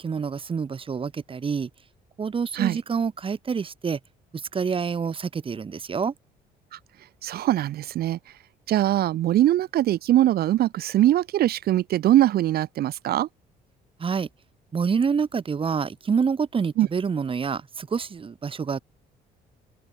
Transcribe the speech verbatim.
き物が住む場所を分けたり、行動するはい。時間を変えたりして、ぶつかり合いを避けているんですよ。そうなんですね。じゃあ、森の中で生き物がうまく住み分ける仕組みってどんな風になってますか？はい。森の中では生き物ごとにうん。食べるものや過ごす場所が